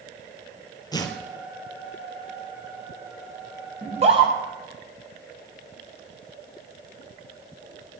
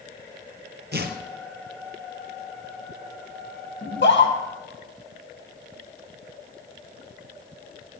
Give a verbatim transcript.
(no speech)